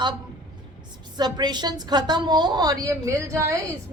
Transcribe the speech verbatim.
अब सेपरेशंस ख़त्म हो और ये मिल जाए, इसमें